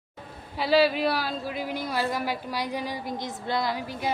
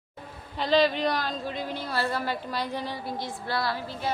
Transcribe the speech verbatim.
Hello everyone, good evening, welcome back to my channel Pinki's blog. আমি পিঙ্কি